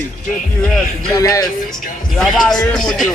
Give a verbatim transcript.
J P S, ìjọba eré mojo.